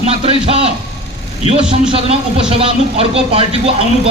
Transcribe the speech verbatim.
मात्रै छ यो संसदमा उपसभामुख अर्को पार्टीको आउनु